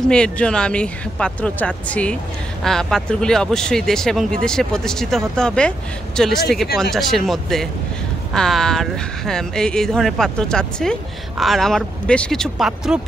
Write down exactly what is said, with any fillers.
মেয়ের জন্য আমি পাত্র চাচ্ছি। পাত্রগুলি অবশ্যই দেশে এবং বিদেশে প্রতিষ্ঠিত হতে হবে চল্লিশ থেকে পঞ্চাশের মধ্যে। আর এই এই ধরনের পাত্র চাচ্ছি। আর আমার বেশ কিছু পাত্র